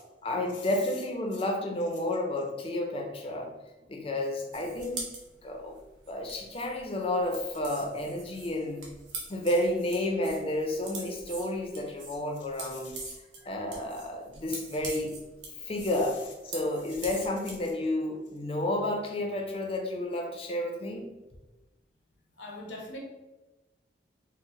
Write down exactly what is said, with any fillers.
I definitely would love to know more about Cleopatra because I think uh, uh, she carries a lot of uh, energy in the very name, and there are so many stories that revolve around uh, this very figure. So, is there something that you know about Cleopatra that you would love to share with me?